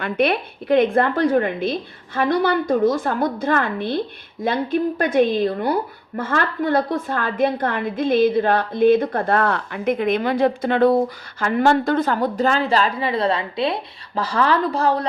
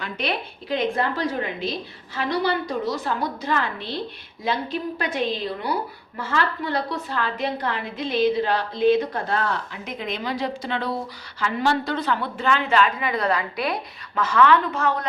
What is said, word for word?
అంటే ఇక్కడ ఎగ్జాంపుల్ చూడండి, హనుమంతుడు సముద్రాన్ని లంకింపజేయును, మహాత్ములకు సాధ్యం కానిది లేదురా లేదు కదా. అంటే ఇక్కడ ఏమని చెప్తున్నాడు, హనుమంతుడు సముద్రాన్ని దాటినాడు కదా, అంటే మహానుభావుల